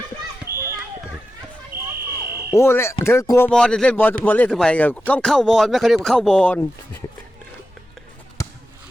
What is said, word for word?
โอ้เลยเธอกลัวบอลเล่นบอลบอลเล่นทำไมกันต้องเข้าบอลไหมเขาเรียกว่าเข้าบอล